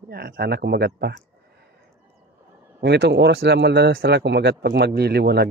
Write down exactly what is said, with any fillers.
Yan, sana kumagat pa. Ganitong oras sila madalas talaga kumagat pag magliliwanag.